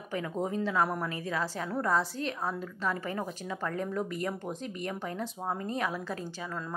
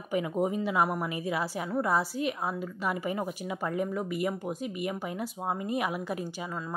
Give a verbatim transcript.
పైన గోవిందనామం అనేది రాశాను. రాసి అందు దానిపైన ఒక చిన్న పళ్ళెంలో బియ్యం పోసి బియ్యం పైన స్వామిని అలంకరించాను అన్నమాట.